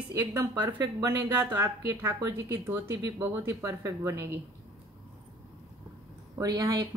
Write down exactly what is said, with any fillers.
एकदम परफेक्ट बनेगा तो आपकी ठाकुर जी की धोती भी बहुत ही परफेक्ट बनेगी। और यहाँ एक